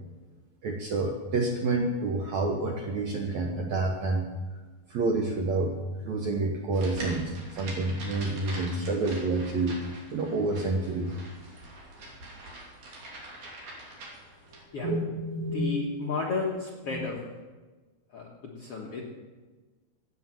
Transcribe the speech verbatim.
It's a testament to how a tradition can adapt and flourish without losing its core essence, something many people struggle to achieve, you know, over centuries. Yeah, the modern spread of uh, Buddhism, it